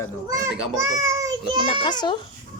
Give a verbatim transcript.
Ano, tingnan mo ko to. Malakas oh.